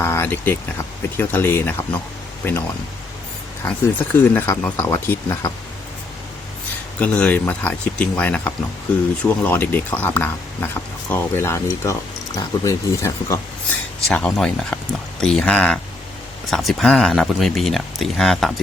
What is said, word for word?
พาเด็กๆนะครับไปเที่ยวทะเลนะครับเนาะไปนอนค้างคืนสักคืนนะครับเนาะเสาร์อาทิตย์นะครับก็เลยมาถ่ายคลิปทิ้งไว้นะครับเนาะคือช่วงรอเด็กๆเขาอาบน้ำนะครับก็เวลานี้ก็นะเพื่อนๆพี่นะก็เช้าหน่อยนะครับเนาะตีห้าสามสิบห้านะเพื่อนๆพี่เนี่ยตีห้าสามสิบ